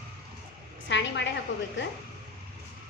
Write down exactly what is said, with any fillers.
ಸಾಣಿ ಮಾಡೇ ಹಾಕೋಬೇಕು.